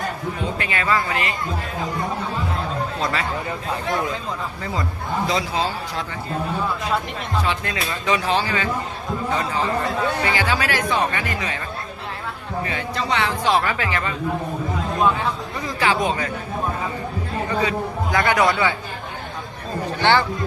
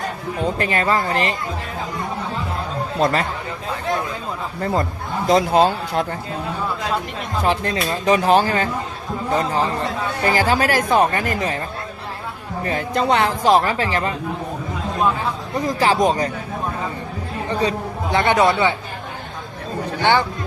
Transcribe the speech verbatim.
โอ้เป็นไงบ้างวันนี้หมดไหมไม่หมดไม่หมดโดนท้องช็อตไหมช็อตนิดนึงช็อตนิดหนึ่งโดนท้องใช่ไหมโดนท้องเป็นไงถ้าไม่ได้ศอกนั้นเหนื่อยไหมเหนื่อยจังหวะศอกนั้นเป็นไงบ้างบวกครับก็คือกาบวกเลยก็คือแล้วก็โดนด้วยแล้ว